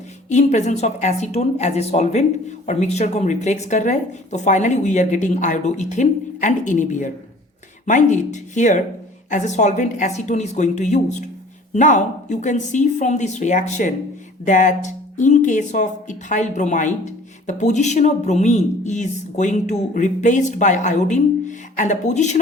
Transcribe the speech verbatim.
In presence of acetone as a solvent और mixture को हम रिफ्लेक्स कर रहे हैं, तो finally we are getting आयोडोइथेन and N A B are. Mind it, here as a solvent acetone is going to be used. Now you can see from this reaction that in case of ethyl bromide, the position of bromine is going to replaced by iodine, and the position